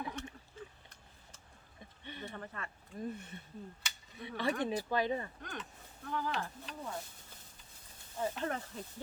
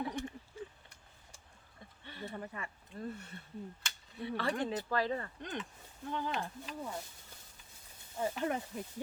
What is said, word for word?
โดยธรรมชาติเอาให้กินในไฟด้วยนะอืมไม่ค่อยเท่าไหร่ไม่ค่อยเอออร่อย